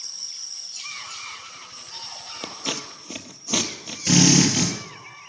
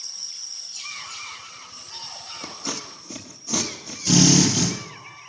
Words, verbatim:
(no speech)